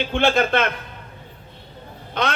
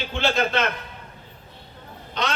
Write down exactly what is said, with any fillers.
खुलं करतात.